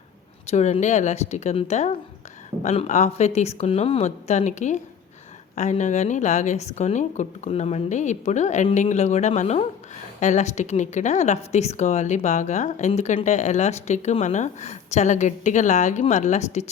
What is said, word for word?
చూడండి ఎలాస్టిక్ అంతా మనం హాఫే తీసుకున్నాం, మొత్తానికి అయినా కానీ లాగేసుకొని కుట్టుకున్నామండి. ఇప్పుడు ఎండింగ్లో కూడా మనం ఎలాస్టిక్ని ఇక్కడ రఫ్ తీసుకోవాలి బాగా, ఎందుకంటే ఎలాస్టిక్ మనం చాలా గట్టిగా లాగి మరలా స్టిచ్